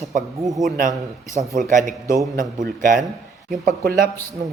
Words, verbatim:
sa pagguho ng isang volcanic dome ng bulkan, yung pag-collapse ng